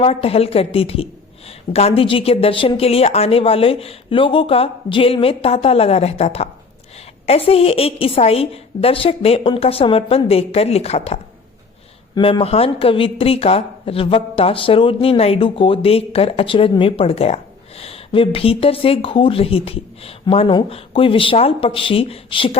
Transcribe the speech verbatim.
टहल करती थी। गांधी जी के दर्शन के लिए आने वाले लोगों का जेल में तांता लगा रहता था। ऐसे ही एक ईसाई दर्शक ने उनका समर्पण देखकर लिखा था, मैं महान कवित्री का वक्ता सरोजनी नायडू को देखकर अचरज में पड़ गया। वे भीतर से घूर रही थी, मानो कोई विशाल पक्षी शिकार